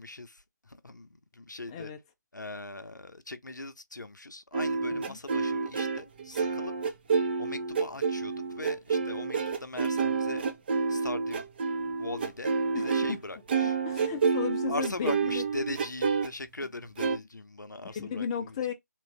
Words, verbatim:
yapmışız şeyde Evet. eee, çekmecede tutuyormuşuz. Aynı böyle masa başı işte sıkılıp o mektubu açıyorduk ve işte o mektupta meğersem bize Stardew Valley'de bize şey bırakmış. Sana bir şey söyleyeyim. Arsa bırakmış dedeciğim. Teşekkür ederim dedeciğim bana arsa Belli bir bıraktığın için. noktaya